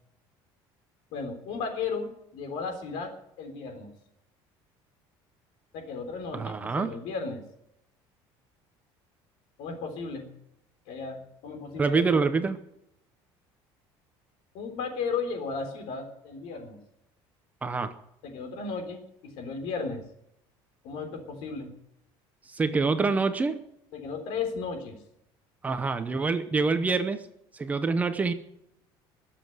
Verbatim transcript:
Bueno, un vaquero llegó a la ciudad el viernes. Se quedó tres noches el viernes. ¿Cómo es posible que haya... ¿Cómo es posible? Repítelo, repítelo. Un vaquero llegó a la ciudad el viernes. Ajá. Se quedó otra noche y salió el viernes. ¿Cómo esto es posible? Se quedó otra noche. Se quedó tres noches. Ajá, llegó el, llegó el viernes, se quedó tres noches y...